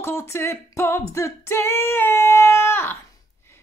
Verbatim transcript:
Local tip of the day.